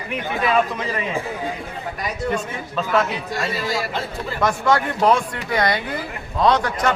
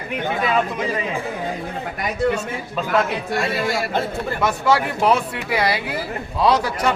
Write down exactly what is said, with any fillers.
कितनी चीजें आप समझ रही हैं? बसपा की बसपा की बहुत सीटें आएंगी, बहुत अच्छा